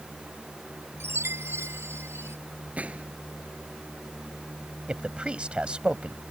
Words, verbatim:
If the priest has spoken,